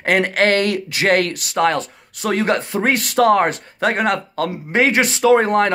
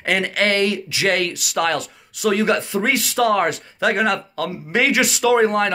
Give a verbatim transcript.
and A J Styles. So you got three stars that are going to have a major storyline